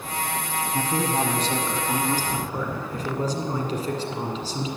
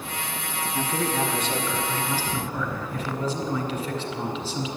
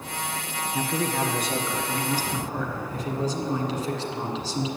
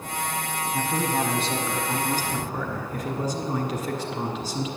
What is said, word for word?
After we had our supper, I asked my partner if he wasn't going to fix Pontus into